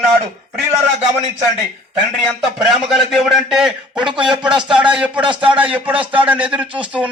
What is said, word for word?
నాడు ప్రియులారా గమనించండి, తండ్రి ఎంత ప్రేమ గల దేవుడు అంటే కొడుకు ఎప్పుడొస్తాడా ఎప్పుడొస్తాడా ఎప్పుడొస్తాడని ఎదురు చూస్తూ